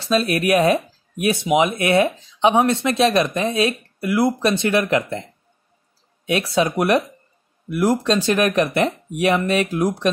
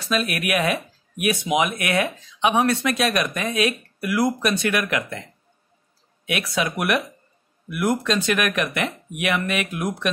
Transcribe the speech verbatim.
Personal area है, ये small ए है। अब हम इसमें क्या करते हैं, एक लूप कंसीडर करते हैं, एक सर्कुलर लूप कंसीडर करते हैं। ये हमने एक लूप